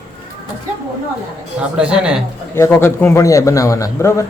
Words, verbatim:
આપણે છે ને એક વખત કુંભણિયા બનાવવાના, બરોબર?